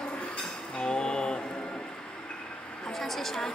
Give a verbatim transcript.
哦，好像是鲨鱼。